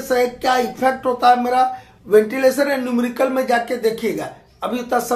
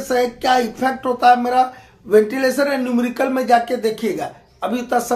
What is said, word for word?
से क्या इफेक्ट होता है मेरा वेंटिलेशन एंड न्यूमेरिकल में जाके देखिएगा। अभी